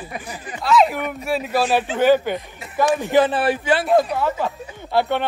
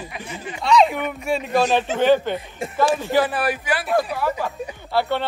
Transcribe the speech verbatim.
Ai, mzee nikaona tuhepe. Kama nikaona wife yangu hapa hapa. Akona